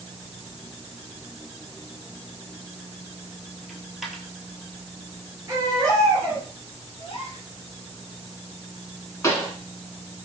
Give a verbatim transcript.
(no speech)